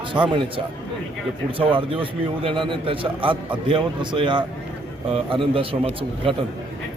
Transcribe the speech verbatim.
सहा महिन्याच्या आत पुढचा वाढदिवस मी येऊ देणार नाही, त्याच्या आत अद्ययावत असं या आनंदाश्रमाचं उद्घाटन